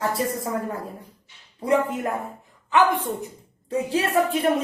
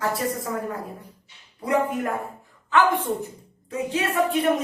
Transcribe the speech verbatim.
अच्छे से समझ में आ गया ना, पूरा फील आ रहा है। अब सोचो, तो ये सब चीजें